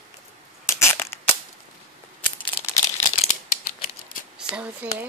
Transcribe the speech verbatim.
So there.